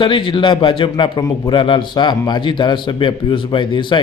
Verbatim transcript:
નવસારી જિલ્લા ભાજપના પ્રમુખ ભૂરાલાલ શાહ, માજી ધારાસભ્ય પિયુષભાઈ દેસાઈ,